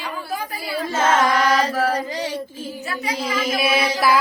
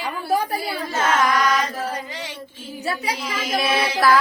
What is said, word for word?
लाभ